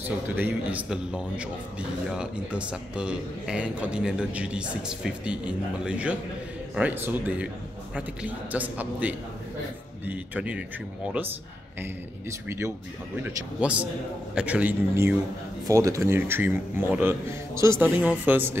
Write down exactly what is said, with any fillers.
So today is the launch of the uh, Interceptor and Continental G T six fifty in Malaysia. Alright, so they practically just update the twenty twenty-three models, and in this video we are going to check what's actually new for the twenty twenty-three model. So starting off first